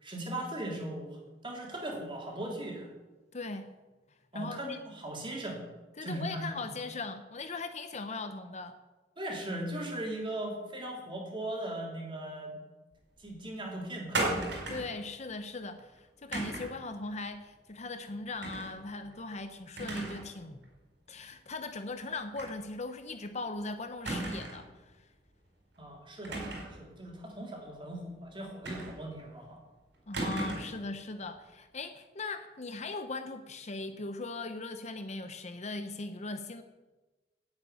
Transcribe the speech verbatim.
十七八岁的时候，当时特别火，好多剧。对，然后看好先生。对对，我也看好先生，我那时候还挺喜欢关晓彤的。我也是，就是一个非常活泼的那个金金家图片。对，是的，是的，就感觉其实关晓彤还就她的成长啊，她都还挺顺利，就挺她的整个成长过程其实都是一直暴露在观众视野的。啊，是的，是，就是她从小就很火嘛，这火了好多年了哈。啊，是的，是的。哎，那你还有关注谁？比如说娱乐圈里面有谁的一些娱乐新